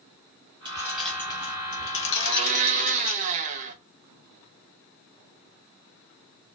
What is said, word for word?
(no speech)